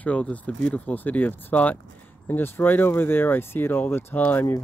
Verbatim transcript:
Is the beautiful city of Tzfat, and just right over there, I see it all the time. You